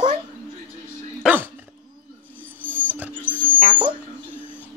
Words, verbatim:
Popcorn? Apple?